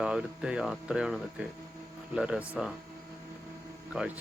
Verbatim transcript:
രാവിലത്തെ യാത്രയാണ് ഇതൊക്കെ. നല്ല രസമാണ് കാഴ്ച.